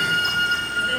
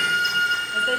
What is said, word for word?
(no speech)